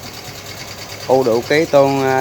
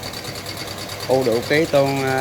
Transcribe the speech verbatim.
thu được cái tôn